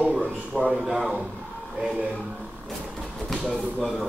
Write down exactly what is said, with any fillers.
over and squatting down, and then does the leather